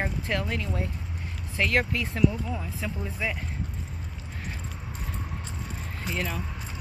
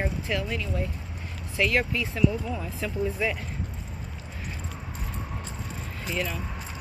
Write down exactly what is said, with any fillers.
I can tell anyway. Say your piece and move on. Simple as that. You know.